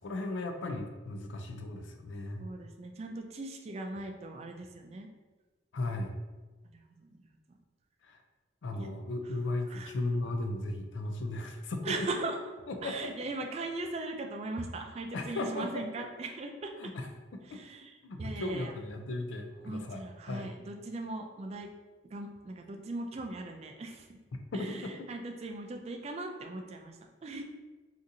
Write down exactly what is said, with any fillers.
この辺がやっぱり難しいところですよね。そうですね。ちゃんと知識がないとあれですよね。はい。なるほど、なるあほど。いや、の、ウーバーイーツチューン側でもぜひ楽しんでください。いや、今勧誘されるかと思いました。配達員しませんかって。いやいやいや、興味あったらやってみてくだもちろん、さい。はい。はい。どっちでも、もう大がん、なんかどっちも興味あるんで、配達員もちょっといいかなって思っちゃいました。